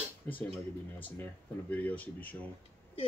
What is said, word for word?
It seems like it'd be nice in there from the video she be showing.